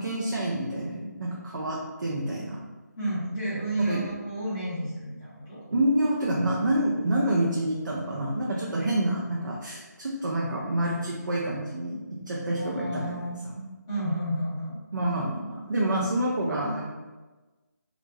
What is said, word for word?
派遣社員でなんか変わってみたいな。うん、で、運用をメインにするみたいなこと。運用っていうか、な、なん、何の道に行ったのかな、なんかちょっと変な、なんか、ちょっとなんかマルチっぽい感じに行っちゃった人がいたんだけどさ。うんうんうんうん。まあまあまあ、でもまあその子が、